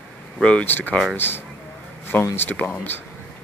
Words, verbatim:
Roads to cars, phones to bombs.